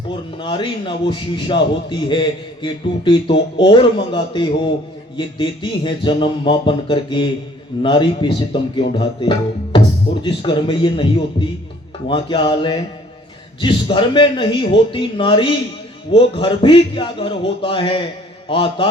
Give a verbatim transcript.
और नारी ना वो शीशा होती है कि टूटे तो और मंगाते हो, ये देती है जन्म मां बन करके, नारी पे सितम क्यों ढाते हो। और जिस घर में ये नहीं होती वहां क्या हाल है, जिस घर में नहीं होती नारी वो घर भी क्या घर होता है। आता